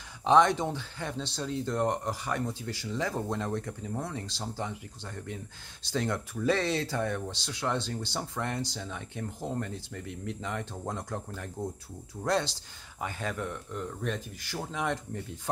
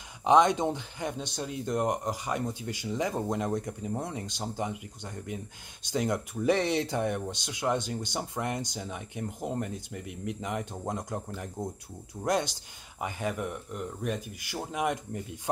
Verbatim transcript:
I don't have necessarily the, a high motivation level when I wake up in the morning, sometimes because I have been staying up too late, I was socializing with some friends, and I came home and it's maybe midnight or one o'clock when I go to, to rest. I have a, a relatively short night, maybe five